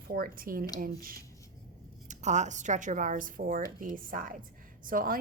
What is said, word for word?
fourteen inch uh, stretcher bars for these sides. So all